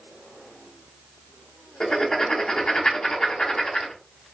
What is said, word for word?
(no speech)